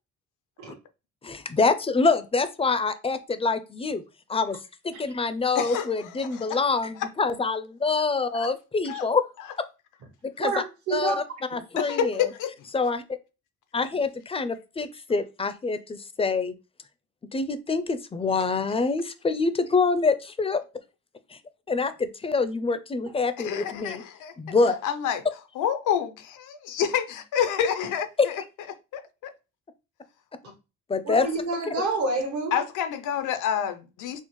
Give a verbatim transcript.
That's, look, that's why I acted like you. I was sticking my nose where it didn't belong because I love people, because I love my friends. So I, I had to kind of fix it. I had to say, do you think it's wise for you to go on that trip? And I could tell you weren't too happy with me, but I'm like, oh, okay. But Where that's are you gonna okay. go, Ava? I was gonna go to uh, D-